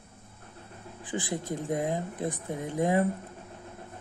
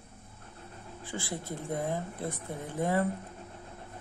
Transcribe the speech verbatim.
Şu şekilde gösterelim.